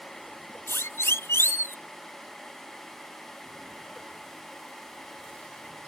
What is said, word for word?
(no speech)